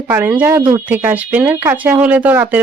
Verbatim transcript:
পারেন যারা দূর থেকে আসবেন। এর কাছে হলে তো রাতের